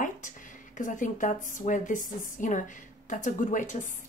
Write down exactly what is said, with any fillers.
because I think that's where this is, you know, that's a good way to